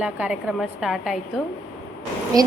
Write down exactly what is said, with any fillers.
ಕಾರ್ಯಕ್ರಮ ಸ್ಟಾರ್ಟ್ ಆಯಿತು.